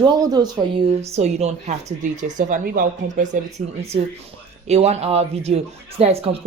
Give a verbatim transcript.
do all those for you so you don't have to do it yourself. And maybe I'll compress everything into a one hour video so that it's compressed